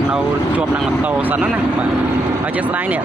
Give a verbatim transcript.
เราจวบนังโตสันนั่นนะอาจจะได้เนี่ย